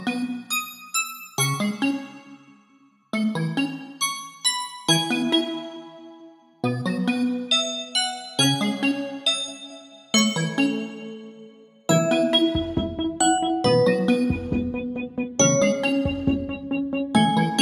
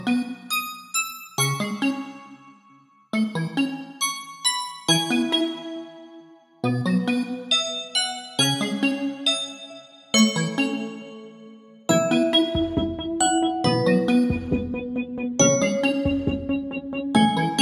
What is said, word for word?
(no speech)